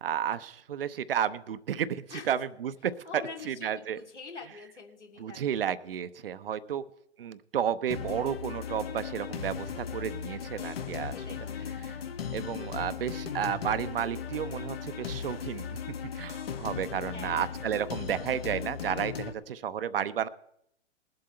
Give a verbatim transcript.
আ আসলে সেটা আমি দূর থেকে দেখছি তো আমি বুঝতে ওনারা পারছি না নিশ্চয়ই যে বুঝেই লাগিয়েছেন যিনি বুঝেই লাগিয়েছেন। লাগিয়েছে। হয়তো উম টবে বড় কোনো টব বা সেরকম ব্যবস্থা করে নিয়েছেন আরকি আসলে। সেটাই। এবং আ বেশ আ বাড়ির মালিকটিও মনে হচ্ছে বেশ শৌখিন হবে। কারণ হ্যাঁ। আজকাল এরকম দেখাই যায় না। যারাই দেখা যাচ্ছে শহরে বাড়ি বানা